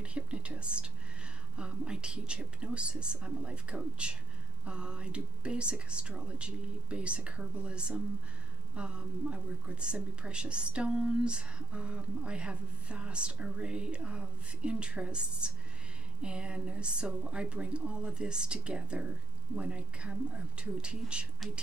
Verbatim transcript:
hypnotist. Um, I teach hypnosis. I'm a life coach. Uh, I do basic astrology, basic herbalism. Um, I work with semi-precious stones. Um, I have a vast array of interests, and so I bring all of this together when I come to teach. I teach